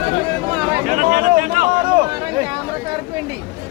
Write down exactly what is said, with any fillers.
ക്യാമറക്കാർക്ക് വേണ്ടി